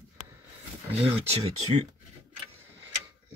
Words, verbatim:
Et vous tirez dessus.